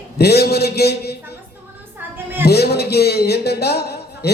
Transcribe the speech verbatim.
దేవునికి దేవునికి ఏంటంట